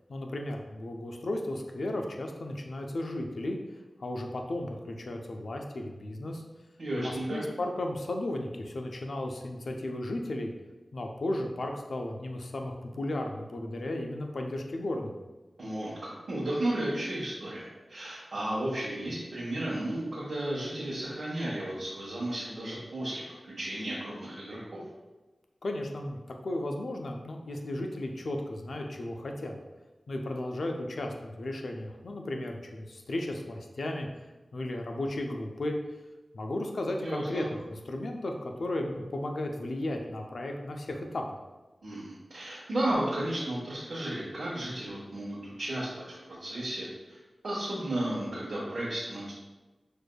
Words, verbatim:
Ну, например, благоустройство скверов часто начинается с жителей, а уже потом подключаются власти или бизнес. В Москве с Ясненько. парком «Садовники» все начиналось с инициативы жителей, ну а позже парк стал одним из самых популярных благодаря именно поддержке города. Вот как. Ну, вдохновляющая история. А вообще есть примеры, ну, когда жители сохраняли вот свой замысел даже после подключения крупных игроков? Конечно, такое возможно, но если жители четко знают, чего хотят, ну и продолжают участвовать в решениях, ну, например, через встречи с властями, ну или рабочие группы. Могу рассказать о Ясно. конкретных инструментах, которые помогают влиять на проект на всех этапах. М. Да, вот, конечно, вот расскажи, как жители вот могут участвовать в процессе, особенно м, когда проект становится